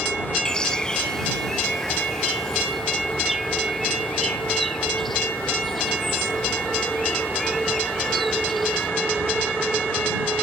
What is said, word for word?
(no speech)